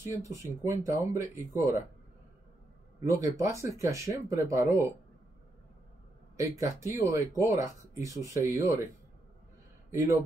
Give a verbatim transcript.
ciento cincuenta hombres y Cora. Lo que pasa es que Hashem preparó el castigo de Korah y sus seguidores. Y lo